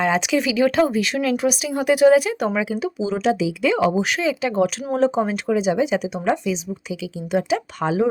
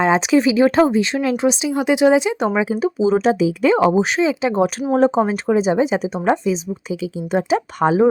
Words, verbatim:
আর আজকের ভিডিওটাও ভীষণ ইন্টারেস্টিং হতে চলেছে, তোমরা কিন্তু পুরোটা দেখবে। অবশ্যই একটা গঠনমূলক কমেন্ট করে যাবে যাতে তোমরা ফেসবুক থেকে কিন্তু একটা ভালো